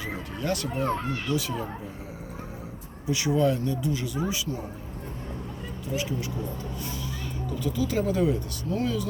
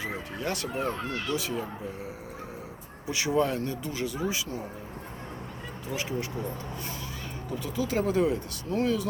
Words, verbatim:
Я себе ну, досі якби, почуваю не дуже зручно, трошки важкувато. Тобто тут треба дивитись. Ну і